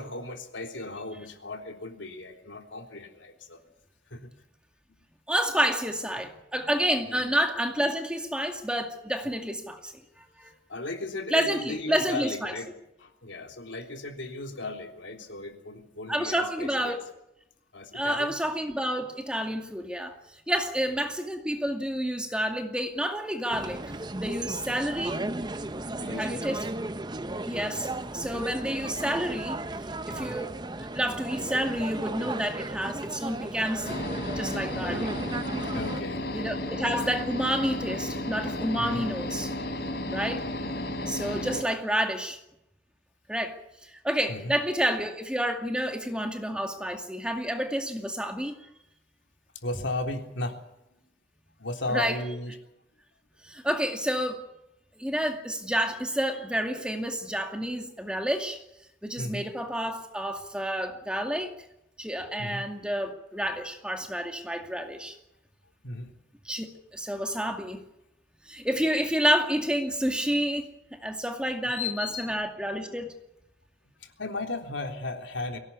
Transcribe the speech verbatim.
how much spicy or how much hot it would be. I cannot comprehend, right? So, On spicier side. A- Again, uh, not unpleasantly spicy, but definitely spicy. uh, like you said, they they Pleasantly, use pleasantly garlic, right? spicy. Yeah. So, like you said, they use garlic, right? So it wouldn't wouldn't I was be as talking spicy about as as Uh, I was Italian. talking about Italian food. Yeah, yes, uh, Mexican people do use garlic. They not only garlic, they use celery. Have you tasted? Yes. So when they use celery, if you love to eat celery, you would know that it has its own piquancy, just like garlic. Okay. You know, it has that umami taste, a lot of umami notes, right? So just like radish, correct? Okay, let me tell you. If you are, you know, if you want to know how spicy, have you ever tasted wasabi? Wasabi, nah. Wasabi. Right. Okay, so you know this ja- it's a very famous Japanese relish, which is made up of of uh, garlic chi- and uh, radish, horseradish, white radish. Chi- So wasabi. If you if you love eating sushi and stuff like that, you must have had relished it. I might have ha- ha- had it